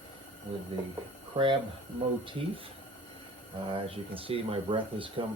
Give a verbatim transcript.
with the crab motif. Uh, as you can see, my breath has come